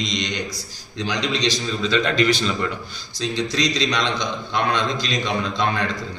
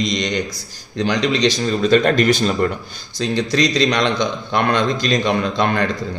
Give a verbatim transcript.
Ax. இது மல்டிப்ளிகேஷனுக்கு எப்படி தட்டா டிவிஷனில் போயிடும். ஸோ இங்கே த்ரீ த்ரீ மேலே காமனாக இருக்குது, கீழே காமன் காமனாக எடுத்துருங்க.